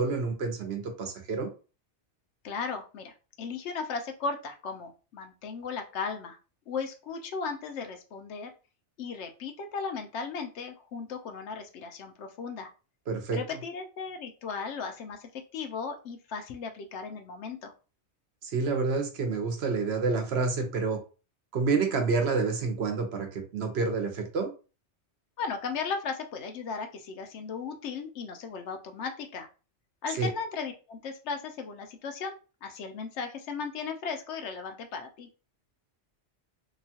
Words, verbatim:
solo en un pensamiento pasajero? Claro, mira, elige una frase corta como mantengo la calma o escucho antes de responder y repítetela mentalmente junto con una respiración profunda. Perfecto. Repetir este ritual lo hace más efectivo y fácil de aplicar en el momento. Sí, la verdad es que me gusta la idea de la frase, pero ¿conviene cambiarla de vez en cuando para que no pierda el efecto? Bueno, cambiar la frase puede ayudar a que siga siendo útil y no se vuelva automática. Alterna Sí, entre diferentes frases según la situación, así el mensaje se mantiene fresco y relevante para ti.